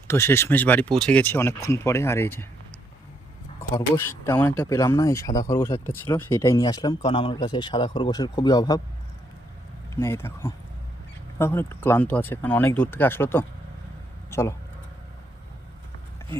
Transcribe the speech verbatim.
তো শেষমেশ বাড়ি পৌঁছে গেছি অনেকক্ষণ পরে। আর এই যে খরগোশ তেমন একটা পেলাম না, এই সাদা খরগোশ একটা ছিল সেটাই নিয়ে আসলাম, কারণ আমার কাছে সাদা খরগোশের খুবই অভাব। এই দেখো এখন একটু ক্লান্ত আছে, কারণ অনেক দূর থেকে আসলো তো। চলো